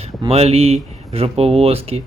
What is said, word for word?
малі жоповозки,